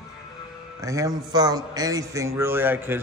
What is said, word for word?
I haven't found anything really I could